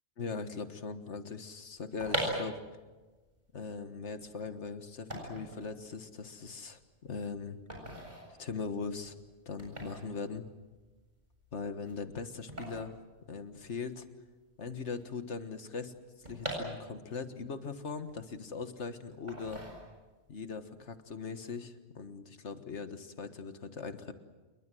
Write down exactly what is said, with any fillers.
Ja, ich glaube schon. Also ich sag ehrlich, ich glaube, ähm, jetzt vor allem, weil Stephen Curry verletzt ist, dass es ähm, die Timberwolves dann machen werden. Weil wenn dein bester Spieler ähm, fehlt, entweder tut dann das restliche Team komplett überperformen, dass sie das ausgleichen, oder jeder verkackt so mäßig. Und ich glaube eher, das Zweite wird heute eintreffen.